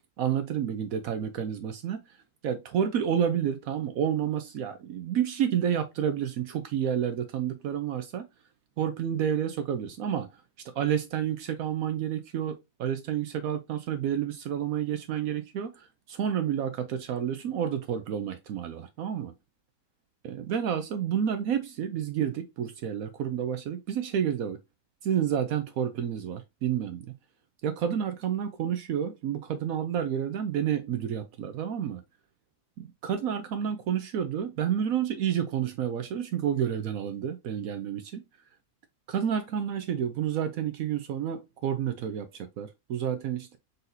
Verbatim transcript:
Anlatırım bir gün detay mekanizmasını. Ya torpil olabilir, tamam mı? Olmaması ya bir şekilde yaptırabilirsin. Çok iyi yerlerde tanıdıkların varsa torpilini devreye sokabilirsin. Ama işte ALES'ten yüksek alman gerekiyor. ALES'ten yüksek aldıktan sonra belirli bir sıralamaya geçmen gerekiyor. Sonra mülakata çağrılıyorsun. Orada torpil olma ihtimali var. Tamam mı? E, velhasıl bunların hepsi biz girdik bursiyerler kurumda başladık. Bize şey gözle bak. Sizin zaten torpiliniz var. Bilmem ne. Ya kadın arkamdan konuşuyor. Şimdi bu kadını aldılar görevden. Beni müdür yaptılar, tamam mı? Kadın arkamdan konuşuyordu. Ben müdür olunca iyice konuşmaya başladı. Çünkü o görevden alındı benim gelmem için. Kadın arkamdan şey diyor. Bunu zaten iki gün sonra koordinatör yapacaklar. Bu zaten işte